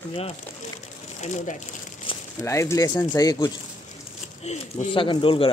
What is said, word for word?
Yeah, I know that. Life lesson सही है कुछ, गुस्सा कंट्रोल करा।